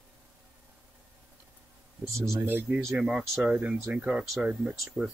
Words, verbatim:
This is nice magnesium oxide and zinc oxide mixed with